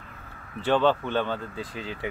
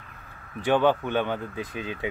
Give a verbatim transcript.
জবা ফুল আমাদের দেশে যেটা